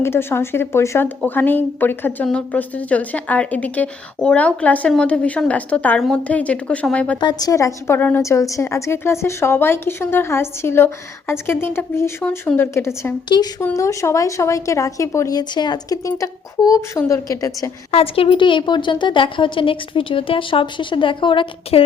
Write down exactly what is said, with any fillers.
সঙ্গীত ও সংস্কৃতি পরিষদ, ওখানেই পরীক্ষার জন্য প্রস্তুতি চলছে। আর এদিকে ওরাও ক্লাসের মধ্যে ভীষণ ব্যস্ত, তার মধ্যেই যেটুকু সময় পাচ্ছে রাখি পড়ানো চলছে। আজকের ক্লাসে সবাই কি সুন্দর হাসছিল, আজকের দিনটা ভীষণ সুন্দর কেটেছে। কি সুন্দর সবাই সবাইকে রাখি পরিয়েছে, আজকের দিনটা খুব সুন্দর কেটেছে। আজকের ভিডিও এই পর্যন্ত, দেখা হচ্ছে নেক্সট ভিডিওতে। আর সব শেষে দেখো ওরা খেল